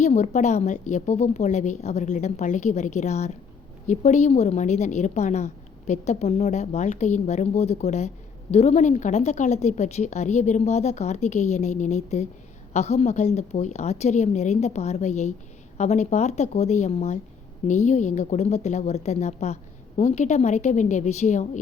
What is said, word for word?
முற்படாமல் எப்பவும் போலவே அவர்களிடம் பழகி வருகிறார். இப்படியும் ஒரு மனிதன் இருப்பானா? பெத்த பொண்ணோட வாழ்க்கையின் வரும்போது கூட துருவனின் கடந்த காலத்தை பற்றி அறிய விரும்பாத கார்த்திகேயனை நினைத்து அகம் மகிழ்ந்து போய் ஆச்சரியம் நிறைந்த பார்வையை அவனை பார்த்த கோதையம்மாள், நீயும் எங்க குடும்பத்துல ஒருத்தந்தாப்பா, உன்கிட்ட மறைக்க வேண்டிய விஷயம்